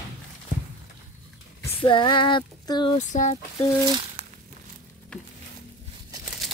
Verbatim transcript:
Satu-satu.